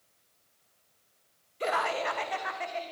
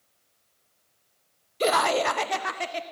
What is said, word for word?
(no speech)